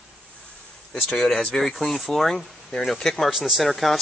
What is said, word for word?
This Toyota has very clean flooring. There are no kick marks in the center console.